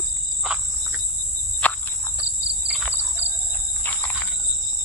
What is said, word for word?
(no speech)